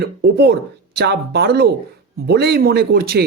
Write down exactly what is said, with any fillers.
ওপর চাপ বাড়ল বলেই মনে করছে